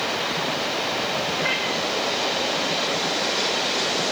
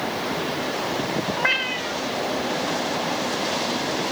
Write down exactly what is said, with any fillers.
(no speech)